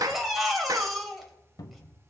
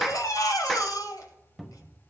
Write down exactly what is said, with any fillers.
(no speech)